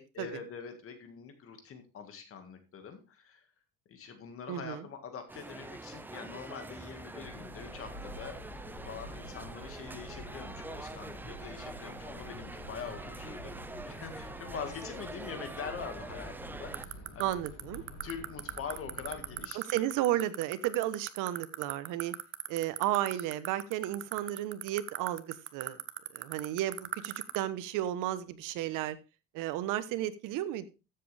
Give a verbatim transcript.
Evet, Tabii. evet ve günlük rutin alışkanlıklarım. İşte, bunları Hı hı. hayatıma adapte edebilmek için, yani, normalde yirmi bir günde, üç haftada falan insanların şeyi değişebiliyormuş, alışkanlıkları değişebiliyormuş ama benimki bayağı uzun sürdü. Ve vazgeçemediğim yemekler var bir de hayatımda. Hani, Anladım. Türk mutfağı da o kadar O geniş ki. seni zorladı. E, tabii alışkanlıklar, hani, eee, aile, belki, hani, insanların diyet algısı, ııı, hani, "Ye, bu küçücükten bir şey olmaz." gibi şeyler, eee, onlar seni etkiliyor muydu?